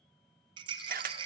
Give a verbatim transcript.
(no speech)